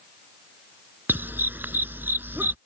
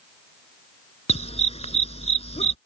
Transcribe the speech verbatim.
(no speech)